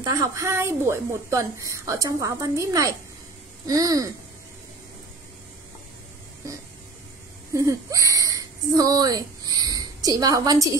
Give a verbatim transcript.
ta học hai buổi một tuần ở trong khóa học văn vê i pê này. Ừ. Rồi, chị vào học văn chị